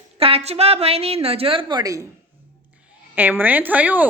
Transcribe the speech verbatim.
કાચબાભાઈની નજર પડી. એમણે થયું